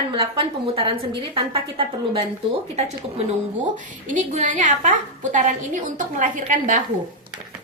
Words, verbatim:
melakukan pemutaran sendiri tanpa kita perlu bantu, kita cukup menunggu. Ini gunanya apa? Putaran ini untuk melahirkan bahu.